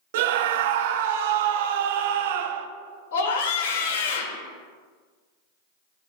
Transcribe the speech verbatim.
(no speech)